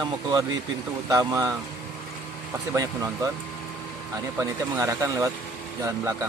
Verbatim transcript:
Mau keluar di pintu utama pasti banyak penonton. Akhirnya panitia mengarahkan lewat jalan belakang.